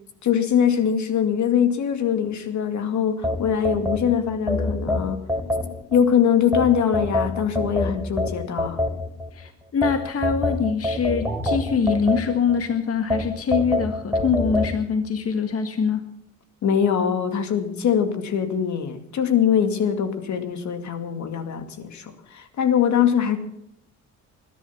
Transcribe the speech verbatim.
就是现在是临时的，你愿不愿意接受这个临时的？然后未来有无限的发展可能，有可能就断掉了呀。当时我也很纠结的。那他问你是继续以临时工的身份，还是签约的合同工的身份继续留下去呢？没有，他说一切都不确定，就是因为一切都不确定，所以才问我要不要接受。但是我当时还